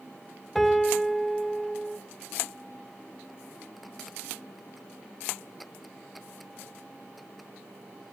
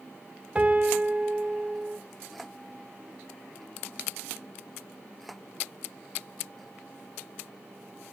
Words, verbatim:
(no speech)